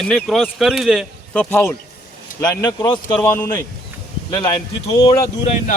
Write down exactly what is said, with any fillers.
લાઇનને ક્રોસ કરી દે તો ફાઉલ, લાઇનને ક્રોસ કરવાનું નહીં. એટલે લાઇનથી થોડા દૂર આવીને